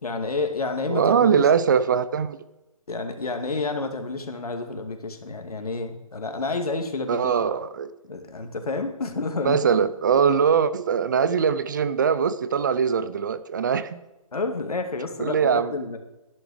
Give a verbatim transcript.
يعني ايه يعني ايه ما اه تعمليش؟ للاسف هتعمل. يعني يعني ايه يعني ما تعمليش اللي انا عايزه في الابليكيشن؟ يعني يعني ايه؟ انا انا عايز اعيش في الابليكيشن. اه انت فاهم؟ مثلا اه اللي هو بص، انا عايز الابلكيشن ده بص يطلع ليزر دلوقتي انا عايز. أه في الاخر يس، لا ليه يا بجد. عم؟